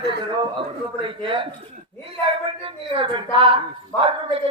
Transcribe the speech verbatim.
నీళ్ళు పెడితే నీళ్ళు పెడతా బాత్రూమ్